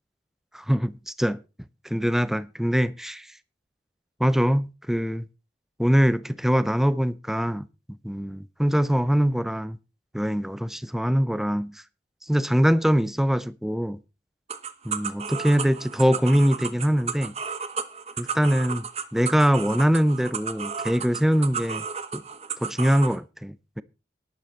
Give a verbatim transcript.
진짜 든든하다. 근데 맞아. 그 오늘 이렇게 대화 나눠보니까 음, 혼자서 하는 거랑 여행 여럿이서 하는 거랑 진짜 장단점이 있어가지고 음, 어떻게 해야 될지 더 고민이 되긴 하는데 일단은 내가 원하는 대로 계획을 세우는 게 더 중요한 것 같아.